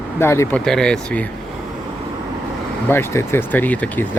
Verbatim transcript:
Далі по Тересві. Бачите, це старі такі